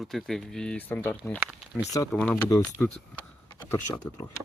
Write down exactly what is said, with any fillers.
крутити в її стандартні місця, то вона буде ось тут торчати трохи.